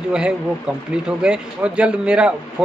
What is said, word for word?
जो है वो कंप्लीट हो गए और जल्द मेरा